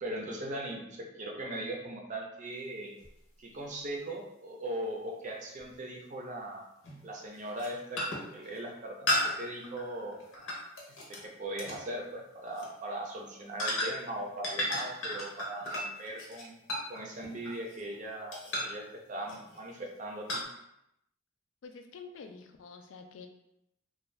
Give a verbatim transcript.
Pero entonces, Dani, o sea, quiero que me digas como tal qué, qué consejo o, o qué acción te dijo la, la señora esta que lee las cartas, qué te dijo de que podías hacer pues, para, para solucionar el tema o para dejar, pero para romper con, con esa envidia que ella, que ella te está manifestando a ti. Pues es que me dijo, o sea, que